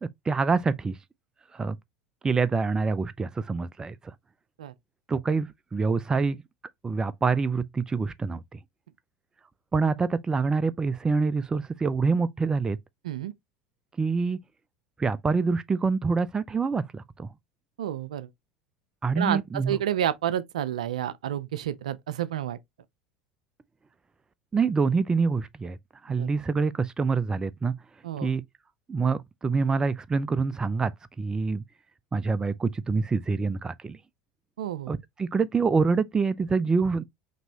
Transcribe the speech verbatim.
अ, त्यागासाठी अ, केल्या जाणाऱ्या गोष्टी असं समजलं जायचं. बरं. तो काही व्यावसायिक, व्यापारी वृत्तीची गोष्ट नव्हती. पण आता त्यात लागणारे पैसे आणि रिसोर्सेस एवढे मोठे झालेत, हं. की व्यापारी दृष्टिकोन थोडासा ठेवावाच लागतो. हो, बरोबर. पण आणि आता मग सगळीकडे व्यापारच चाललाय या आरोग्य क्षेत्रात असं पण वाटतं. नाही दोन्ही तिन्ही गोष्टी आहेत. बरं. हल्ली सगळे कस्टमर्स झालेत ना, हो. की मग तुम्ही मला एक्सप्लेन करून सांगाच, की माझ्या बायकोची तुम्ही सिझेरियन का केली? हो, अहो, हो. तिकडे ती ओरडतीये, तिचा जीव